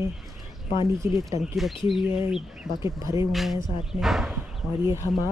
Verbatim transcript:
पानी के लिए एक टंकी रखी हुई है, बकेट भरे हुए हैं साथ में। और ये हमाम